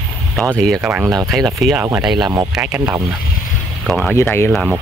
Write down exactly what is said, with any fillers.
Đó thì các bạn là thấy là phía ở ngoài đây là một cái cánh đồng nè. Còn ở dưới đây là một